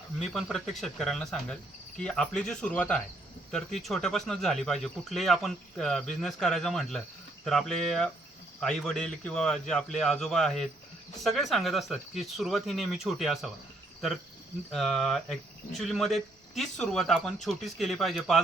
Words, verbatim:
मी पण प्रत्येक शेतकऱ्यांना सांगेल की आपली जी सुरुवात आहे तर ती छोट्यापासूनच झाली पाहिजे. कुठलेही आपण बिझनेस करायचं म्हटलं तर आपले आई वडील किंवा जे आपले आजोबा आहेत सगळे सांगत असतात की सुरुवात ही नेहमी छोटी असावं. तर ॲक्च्युलीमध्ये तीच सुरुवात आपण छोटीच केली पाहिजे. पाच